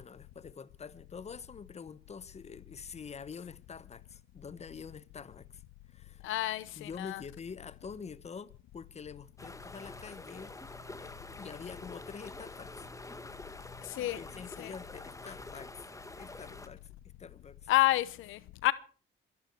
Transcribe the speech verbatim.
bueno, después de contarme todo eso, me preguntó si, si había un Starbucks, dónde había un Starbucks. Ay, sí, Yo no. me quedé atónito porque le mostré toda la calle y había como tres Starbucks. Sí, sí, sí. Starbucks, Starbucks, Starbucks. Ay, sí. Ah.